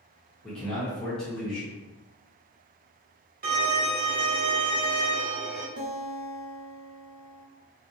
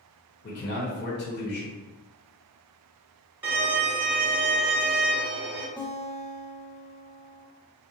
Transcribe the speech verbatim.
We cannot afford to lose you.